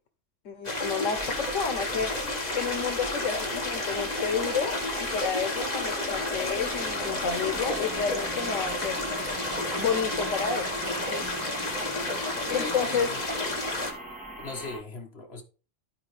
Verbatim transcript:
Mm, No, Nacho, porque además que en un mundo que ya es suficientemente duro, y fuera de eso, con escasez y sin familia, es realmente no va a ser bonito para él. ¿Sí? Entonces, No sé, ejemplo.